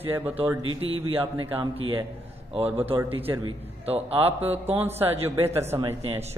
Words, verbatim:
जो है बतौर डीटीई भी आपने काम किया है और बतौर टीचर भी, तो आप कौन सा जो बेहतर समझते हैं